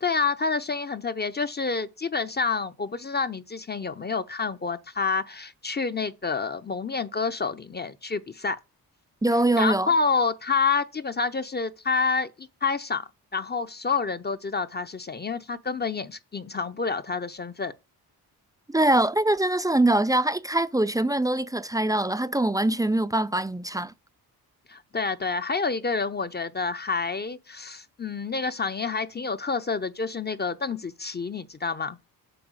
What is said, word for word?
对啊，他的声音很特别，就是基本上我不知道你之前有没有看过他去那个蒙面歌手里面去比赛。有有然有。后他基本上就是他一开场，然后所有人都知道他是谁，因为他根本隐隐藏不了他的身份。对哦，那个真的是很搞笑，他一开口，全部人都立刻猜到了，他根本完全没有办法隐藏。对啊，对啊，还有一个人我觉得还，嗯，那个嗓音还挺有特色的，就是那个邓紫棋，你知道吗？